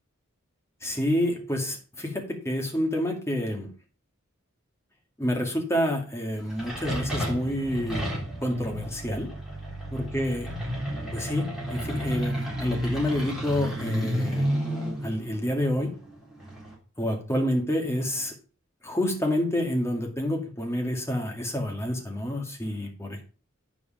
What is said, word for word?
Sí, pues fíjate que es un tema que me resulta, eh, muchas veces muy controversial, porque, pues sí, en fin, en a lo que yo me dedico, eh, al el día de hoy, o actualmente, es justamente en donde tengo que poner esa esa balanza, ¿no? Si por ej